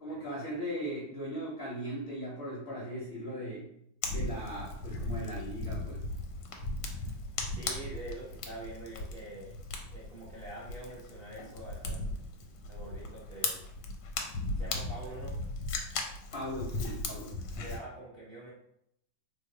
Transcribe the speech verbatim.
como que va a ser de dueño caliente, ya por, por así decirlo, de, de la, pues como de la liga, pues. Sí, de lo que estaba viendo yo, que, que como que le da miedo mencionar eso al, al gordito que se llama Paulo, ¿no? Paulo, sí, Paulo. Le daba como que miedo